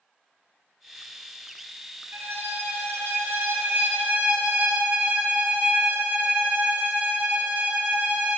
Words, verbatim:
(no speech)